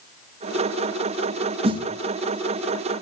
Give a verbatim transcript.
(no speech)